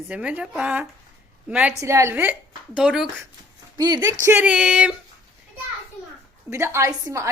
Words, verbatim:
Size merhaba. Mert, Hilal ve Doruk. Bir de Kerim. Bir de Aysima. Bir de Aysima.